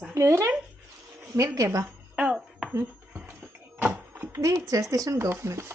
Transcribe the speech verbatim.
Kleuren? Milk, Eba. Oh. Hmm. Okay. Nee, just this one go for it.